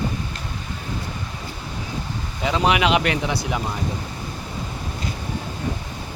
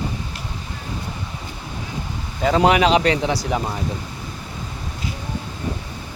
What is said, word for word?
Pero mga nakabenta na sila mga idol.